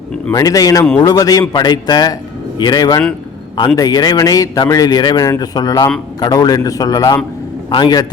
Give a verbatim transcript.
மனித இனம் முழுவதையும் படைத்த இறைவன், அந்த இறைவனை தமிழில் இறைவன் என்று சொல்லலாம், கடவுள் என்று சொல்லலாம், ஆங்கிலத்தில்